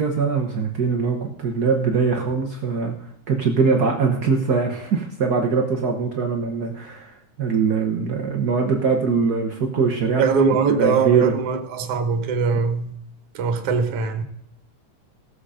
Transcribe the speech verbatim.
سنة أو سنتين اللي هو كنت اللي هي بداية خالص، فكانتش الدنيا اتعقدت لسه يعني. بس هي بعد كده بتصعب موت فعلا، لأن ال- ال- المواد بتاعت الفقه والشريعة بياخدوا دي مواد بتبقى اه بياخدوا كبيرة. مواد أصعب وكده، بتبقى مختلفة يعني.